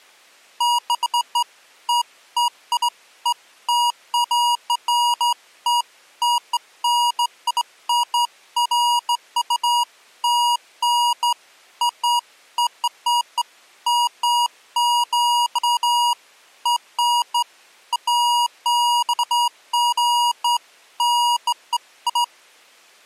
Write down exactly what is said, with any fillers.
(no speech)